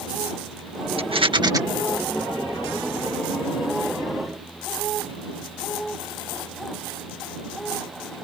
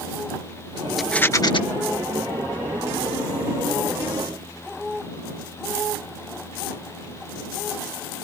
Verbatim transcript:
(no speech)